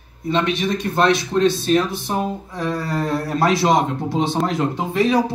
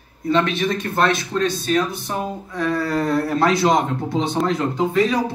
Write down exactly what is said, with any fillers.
E na medida que vai escurecendo, são, é, é mais jovem, a população mais jovem. Então veja